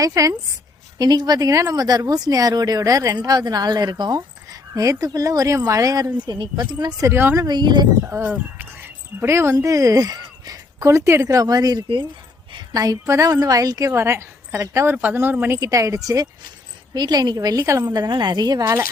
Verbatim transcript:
Hi friends, இன்றைக்கி பார்த்தீங்கன்னா நம்ம தர்பூசணி அறுவடையோட ரெண்டாவது நாளில் இருக்கோம். நேற்று ஃபுல்லாக ஒரே மழையாக இருந்துச்சு. இன்றைக்கி பார்த்திங்கன்னா சரியான வெயில், அப்படியே வந்து கொளுத்தி எடுக்கிற மாதிரி இருக்குது. நான் இப்போ தான் வந்து வயலுக்கே வரேன். கரெக்டாக ஒரு பதினோரு மணிக்கிட்ட ஆகிடுச்சு. வீட்டில் இன்றைக்கி வெள்ளிக்கிழமைன்றதுனால நிறைய வேலை.